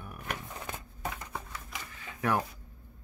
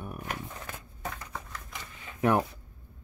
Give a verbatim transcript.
Um, now,